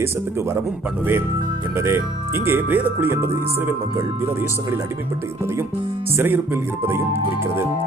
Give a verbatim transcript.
தேசத்துக்கு வரவும் பண்ணுவேன் என்பதே. இங்கே பிரேத குழி என்பது இஸ்ரவேல் மக்கள் பிற தேசங்களில் அடிமைப்பட்டு இருப்பதையும் சிறையிருப்பில் இருப்பதையும் குறிக்கிறது.